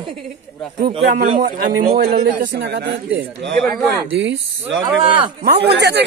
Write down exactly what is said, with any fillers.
টুপকে আমার আমি মোবাইল লইতেছি না কাতে দিতে দিস মা বলছে